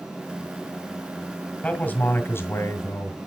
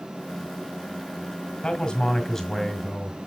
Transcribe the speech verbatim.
That was Monica's way, though.